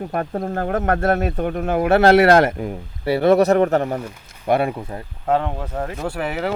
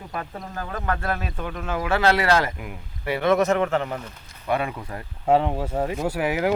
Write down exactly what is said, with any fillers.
పత్తులు ఉన్నా కూడా మధ్యలో నీ తోట ఉన్నా కూడా నల్లి రాలే. రెండు రోజులు ఒకసారి కొడతాను మందులు, వారానికి ఒకసారి వారానికి ఒకసారి దోశ